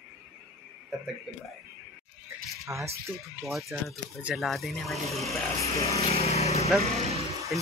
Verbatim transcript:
तब तक बाय। आज तो बहुत ज़्यादा धूप है, जला देने वाली धूप है आज तो, मतलब